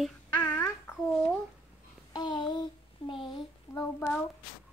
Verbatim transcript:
A cool, A made, Lobo.